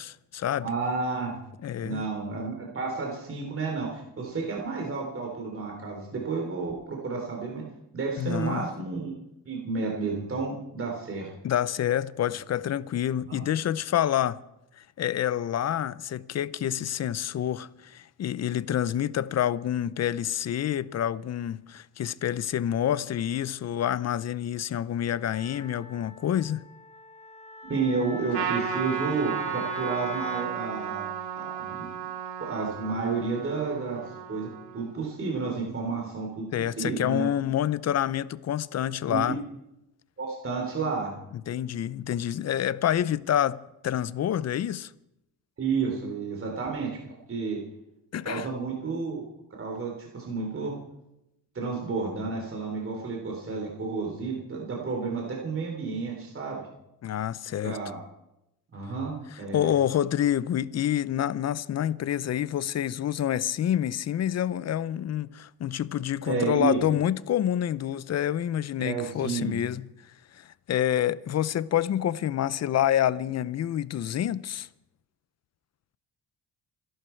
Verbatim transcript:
sabe? Ah, É, não, é- é passar de cinco, né? Não. Eu sei que é mais alto que a altura de uma casa. Depois eu vou procurar saber, mas deve ser no não, máximo uns cinco metros mesmo. Então dá certo. dá certo, pode ficar tranquilo. E deixa eu te falar, é, é lá, você quer que esse sensor e- ele transmita para algum P L C, para algum que esse P L C mostre isso, ou armazene isso em algum I H M, alguma coisa? Sim, eu, eu preciso capturar as, mai- a, a, as maioria da- das coisas, tudo possível, as informações, tudo Certo, você quer possível, né? um monitoramento constante lá. E constante lá. Entendi, entendi. É, é para evitar transbordo, é isso? Isso, exatamente, porque causa muito, causa, tipo assim, muito transbordando essa lama, igual eu falei com você, ela é corrosiva, dá, dá problema até com o meio ambiente, sabe? Ah, certo. Fica, aham, Ô, ô, é, Rodrigo, e, e na, nas- na empresa aí vocês usam é Siemens? Siemens é, um, é um- um- um tipo de é controlador isso, muito comum na indústria, eu imaginei que é fosse sim. mesmo. É, você pode me confirmar se lá é a linha mil e duzentos?